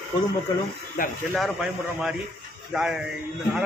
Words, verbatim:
பொதுமக்களும் எல்லாரும் பயன்படுற மாதிரி இந்த